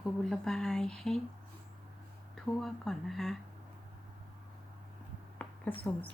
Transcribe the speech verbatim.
ครูระบายให้ทั่วก่อนนะคะผสม